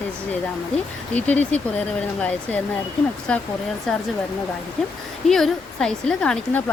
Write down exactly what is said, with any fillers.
Message ചെയ്താൽ മതി. D T D C courier വഴി നമ്മൾ അയച്ചു തരുന്നതായിരിക്കും. എക്സ്ട്രാ കൊറിയർ ചാർജ് വരുന്നതായിരിക്കും. ഈ ഒരു സൈസിൽ കാണിക്കുന്ന